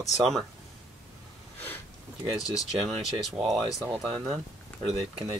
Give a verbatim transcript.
It's summer. You guys just generally chase walleyes the whole time then? Or they can they